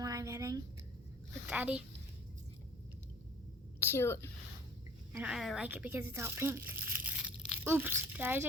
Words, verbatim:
When I'm getting with Daddy. Cute. I don't really like it because it's all pink. Oops, did I just